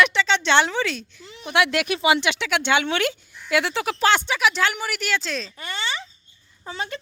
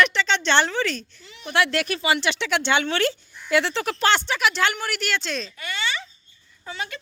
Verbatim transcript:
পঞ্চাশ টাকার ঝালমুড়ি কোথায় দেখি পঞ্চাশ টাকার ঝালমুড়ি এদের তোকে পাঁচ টাকার ঝালমুড়ি দিয়েছে আমাকে